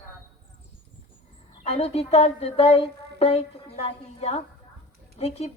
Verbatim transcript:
À l'hôpital de Beit Lahia, l'équipe